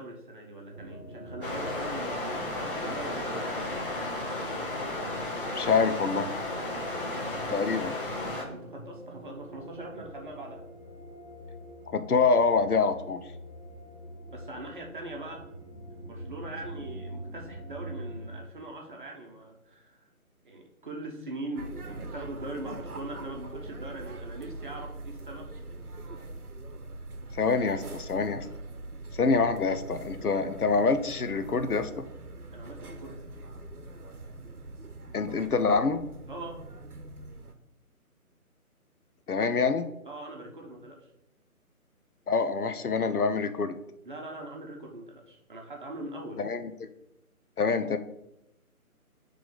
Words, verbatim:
السنه دي ولا كان ايه؟ مش عارف. مش عارف والله تقريبا خدتوا خمستاشر احنا اللي خدناها بعدها. خدتوها اه بعديها على طول. بس على الناحيه الثانيه بقى برشلونه يعني مكتسح الدوري من ألفين وعشرة يعني ما يعني كل السنين بتاخد الدوري مع برشلونه احنا ما بناخدش الدوري. انا نفسي اعرف ايه السبب. ثواني يا اسطى ثواني يا اسطى ثانية واحدة يا اسطى، انت انت ما عملتش الريكورد يا اسطى؟ انا عملت ريكورد. انت انت اللي عامله؟ اه تمام يعني؟ اه انا بريكورد ما تقلقش. اه انا بحسب انا اللي بعمل ريكورد. لا لا لا انا عامل ريكورد ما تقلقش، انا حد عامله من اول. تمام تمام تمام